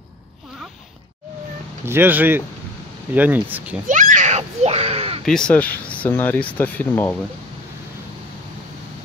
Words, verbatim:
Jerzy Janicki. Pisarz, scenarista filmowy.